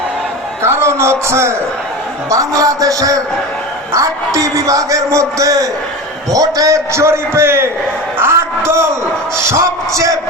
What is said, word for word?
কারণ হচ্ছে বাংলাদেশের আটটি বিভাগের মধ্যে ভোটের জরিপে আট দল সবচেয়ে